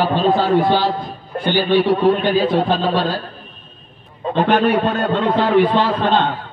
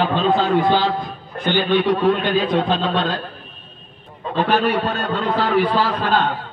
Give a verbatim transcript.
भरोसा विश्वास चले नई को कूल कर दिया चौथा नंबर है ओका नई पर भरोसा विश्वास बना